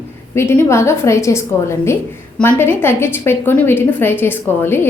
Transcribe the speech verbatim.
వీటిని బాగా ఫ్రై చేసుకోవాలండి. మంటని తగ్గించి పెట్టుకొని వీటిని ఫ్రై చేసుకోవాలి.